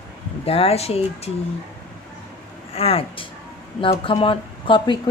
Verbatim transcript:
dash eighty at. Now come on, copy quick.